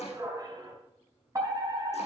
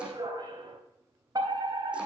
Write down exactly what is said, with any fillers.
(no speech)